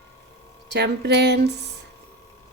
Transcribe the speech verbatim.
Temperance.